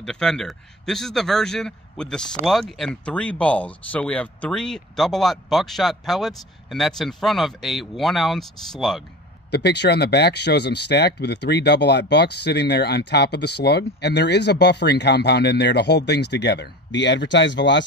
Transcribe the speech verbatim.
Defender. This is the version with the slug and three balls. So we have three double-aught buckshot pellets, and that's in front of a one ounce slug. The picture on the back shows them stacked with the three double-aught bucks sitting there on top of the slug, and there is a buffering compound in there to hold things together. The advertised velocity